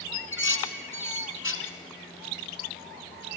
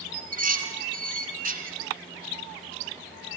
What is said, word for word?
(no speech)